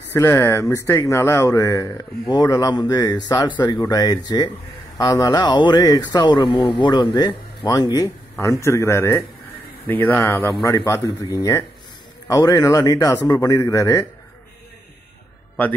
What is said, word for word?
சில மிஸ்டேக்னால அவர் போர்டெல்லாம் வந்து short circuit ஆயிடுச்சு. அதனால் அவரே எக்ஸ்ட்ரா ஒரு மூணு போர்டு வந்து வாங்கி அனுப்பிச்சிருக்கிறாரு. நீங்கள் தான் அதை முன்னாடி பார்த்துக்கிட்டு இருக்கீங்க. அவரே நல்லா நீட்டாக அசம்பிள் பண்ணியிருக்கிறாரு.